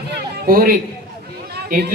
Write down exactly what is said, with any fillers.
puri